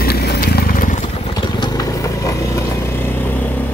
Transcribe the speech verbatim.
(no speech)